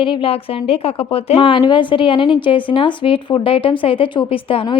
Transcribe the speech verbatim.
Daily vlogs అండి. కాకపోతే మా యానివర్సరీ అని నేను చేసిన స్వీట్ ఫుడ్ ఐటమ్స్ అయితే చూపిస్తాను.